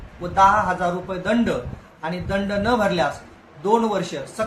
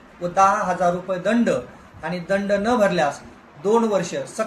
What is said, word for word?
व दहा हजार रुपये दंड आणि दंड न भरल्यास दोन वर्ष